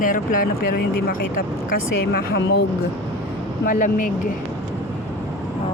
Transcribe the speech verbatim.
Aeroplano pero hindi makita kasi mahamog, malamig.